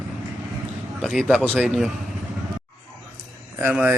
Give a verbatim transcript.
Pakita ko sa inyo. Ayan mga